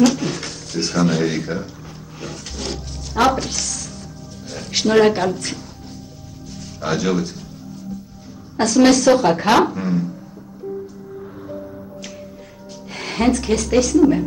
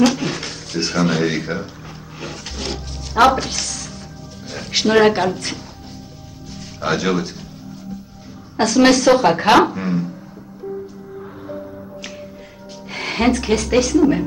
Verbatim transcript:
Ես խանահերիք, հա։ Ապրես, շնորհակալություն։ Հաջողություն։ Ասում ես սոխակ, հա։ Հենց քեզ տեսնում եմ,